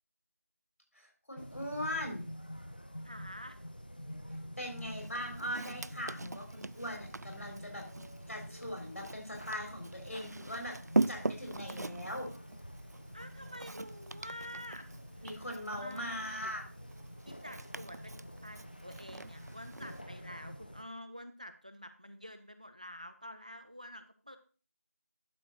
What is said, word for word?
คุณอ้วนค่ะเป็นไงบ้างอ้อได้ข่าวมาว่าคุณอ้วนอะกำลังจะแบบจัดสวนแบบเป็นสไตล์ของตัวเองคุณอ้วนแบบจัดไปถึงไหนแล้วอ้าวทำไมรู้ว่ามีคนเมามาที่จัดสวนเป็นสไตล์ของตัวเองเนี่ยอ้วนจัดไปแล้วคุณอ้ออ้วนจัดจนแบบมันเยินไปหมดแล้วตอนแรกอ้วนอ่ะก็ปึก